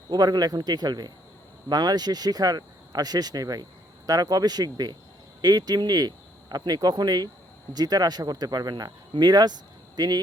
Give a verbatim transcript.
ওভারগুলো এখন কে খেলবে? বাংলাদেশের শেখার আর শেষ নেই ভাই। তারা কবে শিখবে? এই টিম নিয়ে আপনি কখনোই জিতার আশা করতে পারবেন না। মিরাজ তিনি